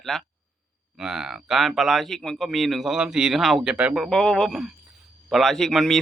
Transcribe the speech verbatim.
นะอ่าการปาราชิกมันก็มีหนึ่งสองสามสี่ห้าหกเจ็ดแปดปุ๊บปุ๊บปาราชิกมันมี